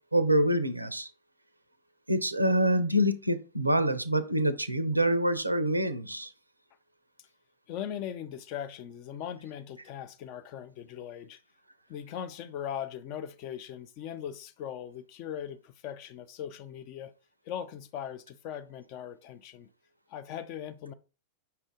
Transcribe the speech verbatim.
overwhelming us. It's a delicate balance, but when achieved, the rewards are immense. Eliminating distractions is a monumental task in our current digital age. The constant barrage of notifications, the endless scroll, the curated perfection of social media, it all conspires to fragment our attention. I've had to implement